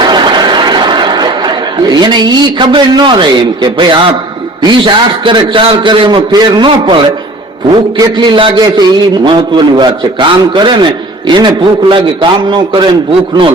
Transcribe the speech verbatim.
એને ઈ ખબર ન રહે એમ કે ભાઈ આ વીસ આઠ કરે ચાર કરે એમાં ફેર ન પડે. ભૂખ કેટલી લાગે છે એ મહત્વની વાત છે. કામ કરે ને એને ભૂખ લાગે, કામ ન કરે ને ભૂખ ન